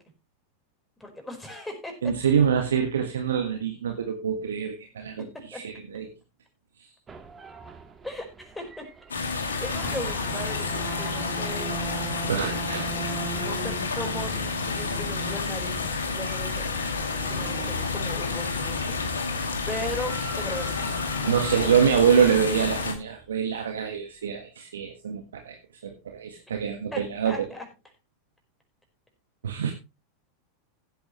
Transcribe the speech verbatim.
Porque no sé. ¿En serio me va a seguir creciendo la nariz? No te lo puedo creer, que está la noticia que te di. Tengo que buscar el no sé, no sé cómo se la nariz, pero no sé, yo a mi abuelo le veía las uñas re largas y decía, sí, eso no para de crecer, por ahí se está quedando pelado, pero...